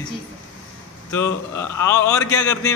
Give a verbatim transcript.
जी sir. तो और क्या करती हैं?